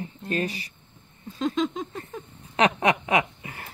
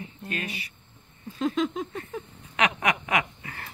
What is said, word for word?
ish.